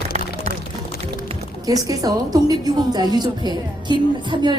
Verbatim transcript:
계속해서 독립유공자 유족회 김삼열